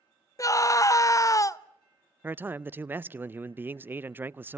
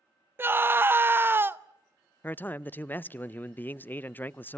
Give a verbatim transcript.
For a time, the two masculine human beings ate and drank with so